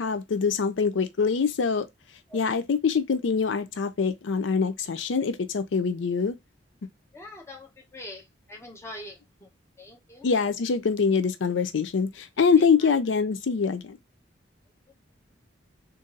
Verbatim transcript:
have to do something quickly. So, yeah, I think we should continue our topic on our next session if it's okay with you. Yeah, that would be great. I'm enjoying. Thank you. Yes, we should continue this conversation. And thank you again. See you again.